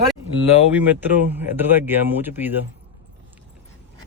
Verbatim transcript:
ਲਓ ਵੀ ਮਿੱਤਰੋ, ਇੱਧਰ ਤੱਕ ਗਿਆ ਮੂੰਹ ਚ ਪੀਜ਼ਾ।